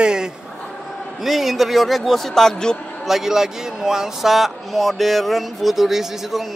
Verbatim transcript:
Hey, ini interiornya gue sih takjub. Lagi-lagi nuansa modern futuristis itu